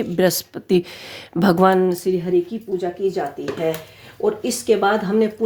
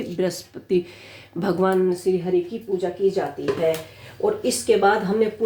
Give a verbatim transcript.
बृहस्पति भगवान श्री हरि की पूजा की जाती है। और इसके बाद हमने